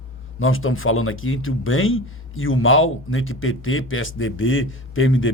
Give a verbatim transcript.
Nós estamos falando aqui entre o bem e o mal, entre P T, P S D B, P M D B.